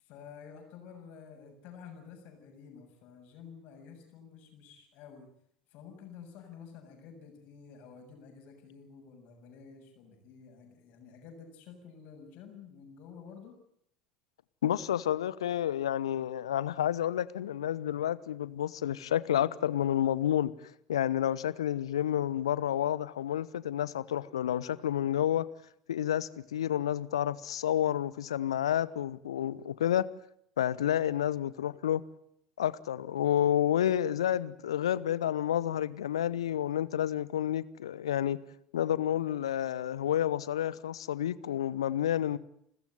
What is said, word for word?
فيعتبر آه، تبع المدرسة القديمة، فجيم أجهزته مش مش قوي. فممكن تنصحني مثلا أجدد إيه، أو أجيب أجهزة كيبل ولا بلاش ولا إيه؟ أج- يعني أجدد تيشيرت ال- الجيم من جوه برضه؟ بص يا صديقي، يعني انا عايز اقول لك ان الناس دلوقتي بتبص للشكل اكتر من المضمون. يعني لو شكل الجيم من بره واضح وملفت الناس هتروح له، لو شكله من جوه في ازاز كتير والناس بتعرف تتصور وفي سماعات و- و- وكده، فهتلاقي الناس بتروح له اكتر. و- وزائد غير بعيد عن المظهر الجمالي، وان انت لازم يكون ليك يعني نقدر نقول آه، هوية بصرية خاصة بيك ومبنية